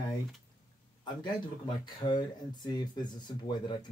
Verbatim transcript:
Okay, I'm going to look at my code and see if there's a simple way that I can